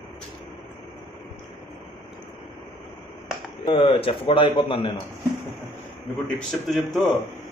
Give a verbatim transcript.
Chef కూడా అయిపోతున్నాను నేను. మీకు టిప్స్ చెప్తూ చెప్తూ